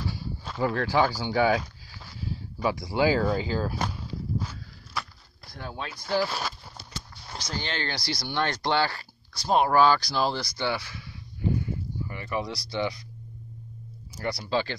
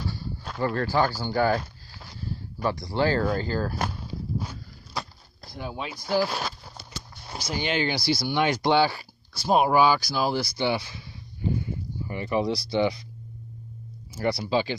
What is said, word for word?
over here talking to some guy about this layer right here. See that white stuff? He's saying, yeah, you're gonna see some nice black small rocks and all this stuff. What do I call this stuff? I got some buckets.